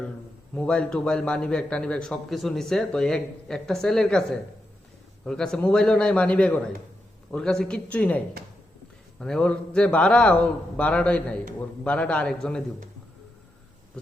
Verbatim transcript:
Mobile টোবাইল money bag টানি bag সব কিছু নিছে। তো এক একটা ছেলের কাছে, ওর কাছে মোবাইলও নাই, মানি ব্যাগও নাই, ওর কাছে কিচ্ছুই নাই। মানে ওর যে ভাড়া, ওর ভাড়াটাই নাই, ওর ভাড়াটা আরেকজনে দিব।